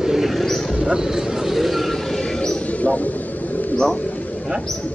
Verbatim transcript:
Long. Long? Huh?